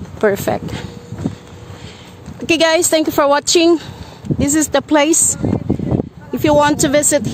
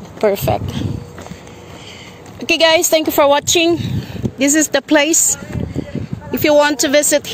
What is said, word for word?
Perfect. Okay guys, thank you for watching. This is the place. If you want to visit